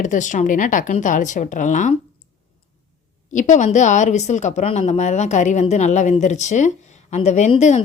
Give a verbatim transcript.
எடுத்து வச்சிட்டோம் அப்படின்னா டக்குன்னு தாளித்து விட்டுறலாம். இப்போ வந்து ஆறு விசிலுக்கு அப்புறம் அந்த மாதிரி தான் கறி வந்து நல்லா வெந்துருச்சு. அந்த வெந்து